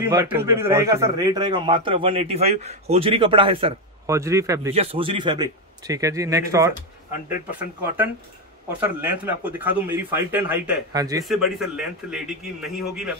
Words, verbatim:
Material पे भी रहेगा सर, रेट रहेगा मात्र वन एटी फाइव। होजरी कपड़ा है sir, hosiery fabric, yes hosiery fabric, ठीक है जी। नेक्स्ट और हंड्रेड परसेंट कॉटन। और सर लेंथ में आपको दिखा दूं, मेरी फाइव टेन हाइट है, हाँ जी, इससे बड़ी सर लेंथ लेडी की नहीं होगी। मैं